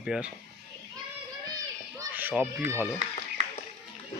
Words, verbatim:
Pair সবই ভালো।